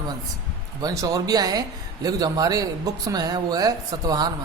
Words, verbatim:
वंश वंश और भी आए हैं, लेकिन जो हमारे बुक्स में है वो है सतवाहन वंश।